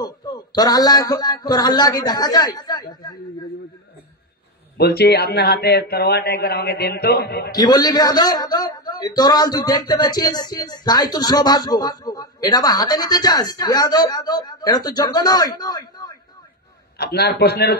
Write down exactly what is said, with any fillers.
তোর আল্লাহ তোর আল্লাহ কি দেখা যায়? বলছি আপনার হাতে তরোয়ালটা একবার আমাকে দেন তো। কি বললি বেয়াদব? এই তরোয়াল তুই দেখতে পাচ্ছিস তাই তোর সৌভাগ্য, এটা আবার হাতে নিতে চাস? বেয়াদব, এটা তো যোগ্য নয়। আপনার প্রশ্নের